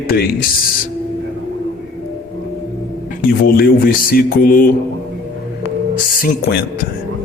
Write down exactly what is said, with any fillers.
três. E vou ler o versículo cinquenta.